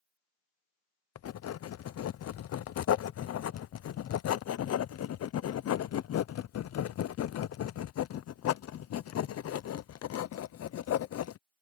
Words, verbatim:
(no speech)